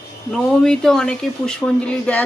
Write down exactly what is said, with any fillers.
নবমী তো অনেকে পুষ্পাঞ্জলি দেয়,